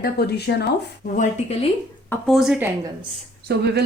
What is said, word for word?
the position of vertically opposite angles. So we will